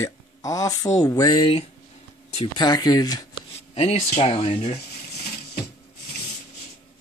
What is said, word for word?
An awful way to package any Skylander.